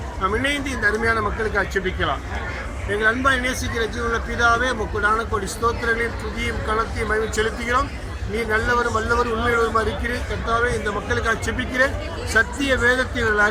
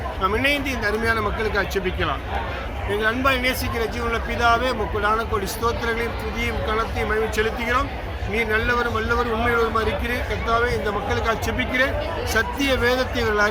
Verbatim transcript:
நாம் இணைந்து இந்த அருமையான மக்களுக்கு அச்சபிக்கலாம். எங்கள் அன்பாய் நேசிக்கிற ஜீவனுள்ள பிதாவே, முக்குடான கோடி ஸ்தோத்திரங்களையும் துதியும் கணத்தையும் மகிமை செலுத்துகிறோம். நீர் நல்லவரும் வல்லவரும் உண்மையுள்ளவருமா இருக்கிறேன் கர்த்தாவே. இந்த மக்களுக்கு அச்சபிக்கிறேன். சத்திய வேதத்தை